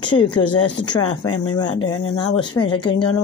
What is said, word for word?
too, because that's the Tri family right there. And then I was finished. I couldn't go no